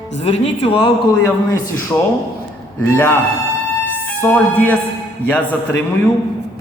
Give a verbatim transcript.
Зверніть увагу, коли я вниз ішов, ля, соль дієс, я затримую